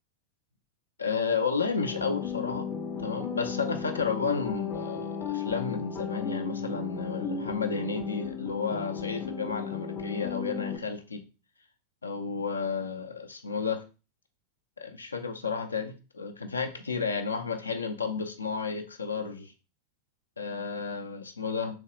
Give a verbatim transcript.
أه والله مش قوي بصراحة. تمام، بس أنا فاكر أجوان آه، أفلام من زمان، يعني مثلا محمد هنيدي اللي هو صعيدي في الجامعة الأمريكية، أو أنا يا خالتي، أو آه، اسمه ده. آه، مش فاكر بصراحة تاني. كان في حاجات كتيرة يعني، وأحمد حلمي مطب صناعي إكس لارج. أه اسمه ده.